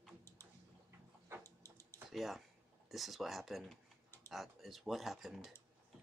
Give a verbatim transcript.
So yeah, this is what happened. That is what happened